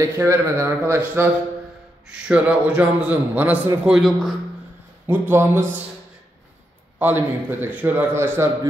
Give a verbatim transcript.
Leke vermeden arkadaşlar şöyle ocağımızın vanasını koyduk. Mutfağımız alüminyum petek. Şöyle arkadaşlar